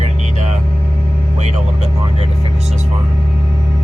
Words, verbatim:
We're gonna need to wait a little bit longer to finish this one.